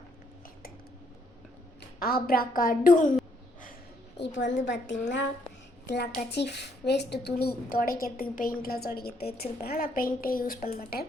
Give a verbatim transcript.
ஆப்ராகாடூம். இப்போ வந்து பார்த்திங்கன்னா இதெல்லாம் கச்சீஃப் வேஸ்ட்டு துணி துடைக்கிறதுக்கு பெயிண்ட்லாம் துடைக்கிறதுக்கு வச்சுருப்பேன். நான் பெயிண்ட்டே யூஸ் பண்ண மாட்டேன்.